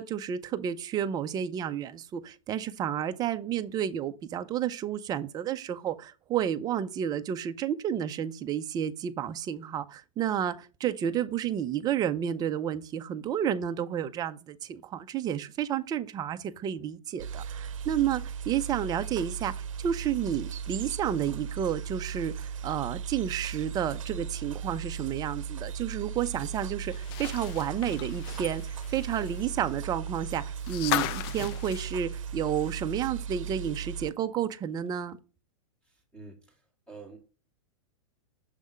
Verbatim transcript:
就是特别缺某些营养元素，但是反而在面对有比较多的食物选择的时候，会忘记了就是真正的身体的一些饥饱信号。那这绝对不是你一个人面对的问题，很多人呢都会有这样子的情况，这也是非常正常而且可以理解的。那么也想了解一下，就是你理想的一个就是呃进食的这个情况是什么样子的？就是如果想象就是非常完美的一天，非常理想的状况下，你一天会是由什么样子的一个饮食结构构成的呢？嗯嗯，